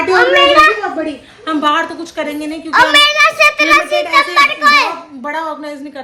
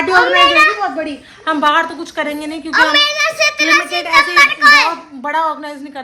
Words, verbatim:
बहुत बड़ी, हम बाहर तो कुछ करेंगे नहीं क्योंकि हम लिमिटेड ऐसे बड़ा ऑर्गेनाइज नहीं करते।